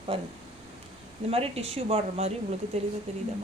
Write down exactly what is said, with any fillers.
பாருங்கள் இந்த மாதிரி டிஷ்யூ பார்டர் மாதிரி உங்களுக்கு தெரியுதா தெரியுதா